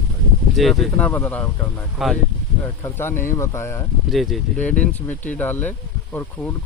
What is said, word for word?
जी जी इतना बदलाव करना है, कोई खर्चा नहीं बताया है। जी जी जी डेढ़ इंच मिट्टी डाले और खूड